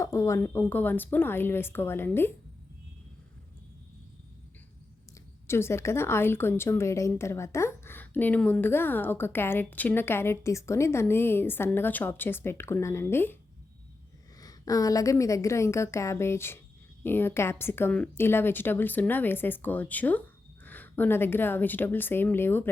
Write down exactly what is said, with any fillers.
One ఇంకో one spoon oil వేసుకోవాలండి. చూసారు కదా, ఆయిల్ కొంచెం వేడైన తర్వాత నేను ముందుగా ఒక క్యారెట్ చిన్న క్యారెట్ తీసుకొని దాన్ని సన్నగా చాప్ చేసి పెట్టుకున్నానండి. అలాగే మీ దగ్గర ఇంకా క్యాబేజ్, క్యాప్సికమ్ ఇలా వెజిటబుల్స్ ఉన్నా వేసేసుకోవచ్చు. నా దగ్గర వెజిటబుల్స్ ఏం లేవు